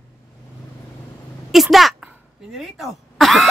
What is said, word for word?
Isda. Pinirito.